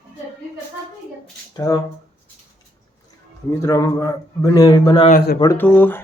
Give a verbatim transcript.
તો મિત્રો બને બનાવે છે ભડથું